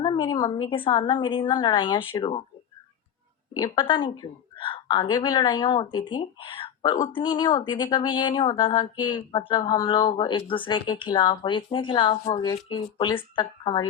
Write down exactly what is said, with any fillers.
ना मेरी मम्मी के साथ ना मेरी ना लड़ाइयाँ शुरू हो गई। ये पता नहीं क्यों, आगे भी लड़ाइयाँ होती थी पर उतनी नहीं होती थी। कभी ये नहीं होता था कि मतलब हम लोग एक दूसरे के खिलाफ हो, इतने खिलाफ हो गए कि पुलिस तक हमारी